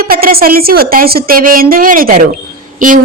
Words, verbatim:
ಪತ್ರ ಸಲ್ಲಿಸಿ ಒತ್ತಾಯಿಸುತ್ತೇವೆ ಎಂದು ಹೇಳಿದರು. ಈ